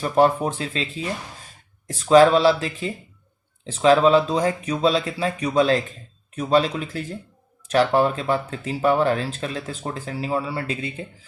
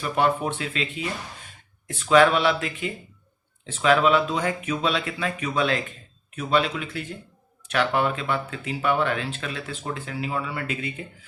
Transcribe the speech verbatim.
Power four सिर्फ एक ही है। स्क्वायर वाला आप देखिए, स्क्वायर वाला दो है, क्यूब वाला कितना है, क्यूब वाला एक है। क्यूब वाले को लिख लीजिए, चार पावर के बाद फिर तीन पावर, अरेंज कर लेते हैं इसको डिसेंडिंग ऑर्डर में डिग्री के।